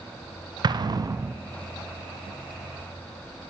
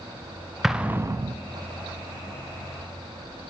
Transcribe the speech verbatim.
(no speech)